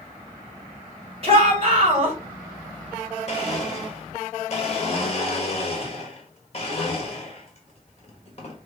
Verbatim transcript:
Come on!